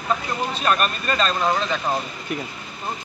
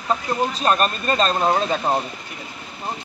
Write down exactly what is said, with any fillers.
থাকতে বলছি, আগামী দিনে ডায়মন্ড হারবারে দেখা হবে। ঠিক আছে।